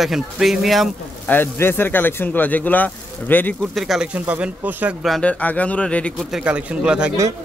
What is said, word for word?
দেখেন প্রিমিয়াম ড্রেসের কালেকশনগুলো, যেগুলা রেডি কুর্তির কালেকশন পাবেন, পোশাক ব্র্যান্ডের আগানুরের রেডি কুর্তির কালেকশনগুলো থাকবে।